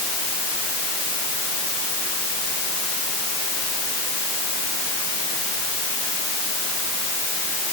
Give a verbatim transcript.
(no speech)